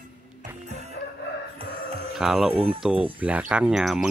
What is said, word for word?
Kalau untuk belakangnya